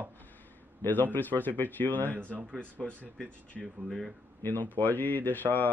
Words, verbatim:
Lesão por esforço repetitivo, né? Lesão por esforço repetitivo, ler. E não pode deixar